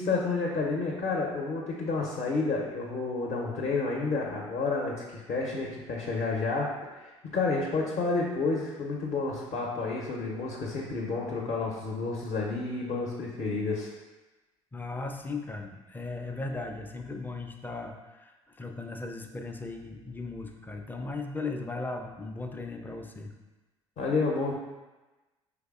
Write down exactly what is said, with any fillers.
Você está falando de academia, cara, eu vou ter que dar uma saída, eu vou dar um treino ainda agora, antes que feche, né? Que fecha já já. E cara, a gente pode se falar depois, foi muito bom nosso papo aí sobre música, sempre bom trocar nossos gostos ali e bandas preferidas. Ah, sim, cara. É, é verdade. É sempre bom a gente estar trocando essas experiências aí de música, cara. Então, mas beleza, vai lá. Um bom treino aí pra você. Valeu, amor.